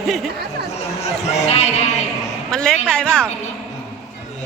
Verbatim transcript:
ได้ได้มันเล็กไปเปล่า